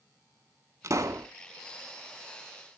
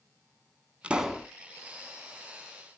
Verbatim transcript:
(no speech)